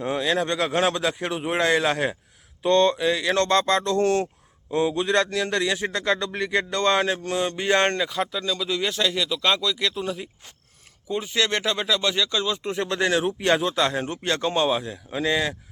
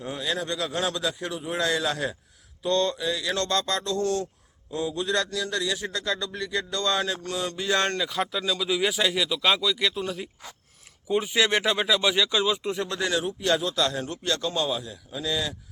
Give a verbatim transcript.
એના ભેગા ઘણા બધા ખેડૂત જોડાયેલા છે. તો એનો બાપ આ ડોહું ગુજરાતની અંદર એંસી ટકા ડુપ્લિકેટ દવા અને બિયાણ ને ખાતર ને બધું વેચાય છે, તો કાં કોઈ કહેતું નથી. ખુરશીએ બેઠા બેઠા બસ એક જ વસ્તુ છે, બધાને રૂપિયા જોતા છે, રૂપિયા કમાવા છે. અને